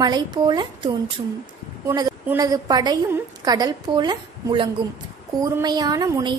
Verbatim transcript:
மலை போல தோன்றும். உனது உனது படையும் கடல் போல முழங்கும். கூர்மையான முனை